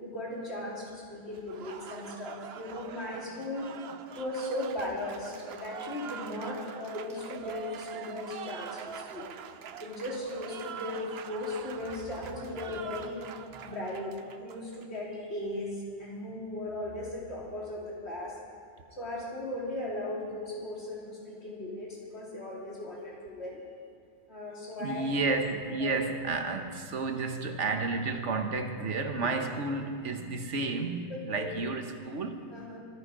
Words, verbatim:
got a chance to speak in debates and stuff. You know, my school was so biased. It actually did not uh, used to give students chance to speak. It just used to give those students chance who were very bright, who used to get A's and who were always the toppers of the class. So our school only allowed those persons to speak in debates because they always wanted to win. Uh, so I Yes, yes. Uh, so just to add a little context there, my school is the same like your school. uh